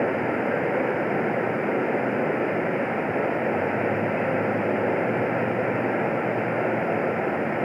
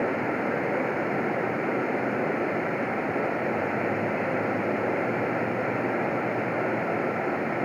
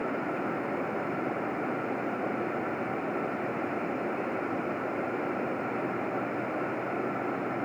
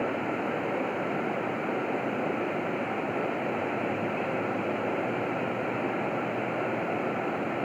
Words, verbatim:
(no speech)